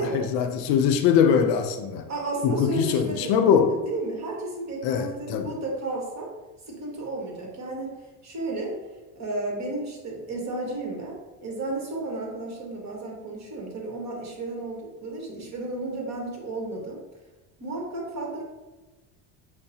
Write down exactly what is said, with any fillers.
Zaten sözleşme de böyle aslında. aslında Hukuki sözleşme bu. Değil mi? Herkesin beklentisi evet, burada kalsa sıkıntı olmayacak. Yani şöyle, benim işte eczacıyım ben. Eczanesi olan arkadaşlarımla bazen konuşuyorum. Tabii onlar işveren oldukları için, işveren olunca ben hiç olmadım. Muhakkak farklı